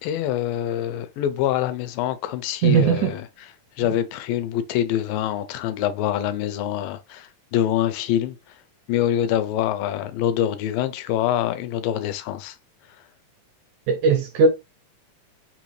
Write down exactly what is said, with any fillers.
et heu, le boire à la maison comme si, heu, j'avais pris une bouteille de vin en train de la boire à la maison, heu, devant un film, mais au lieu d'avoir, heu, l'odeur du vin, tu auras une odeur d'essence. Et est-ce que